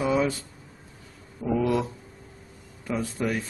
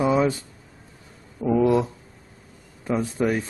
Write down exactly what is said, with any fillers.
five, or does the